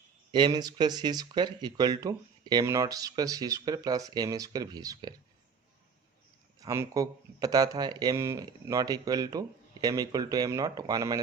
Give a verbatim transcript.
M square C square equal to am not square C square plus M square we square. हमको पता था am not equal to M equal to am not one minus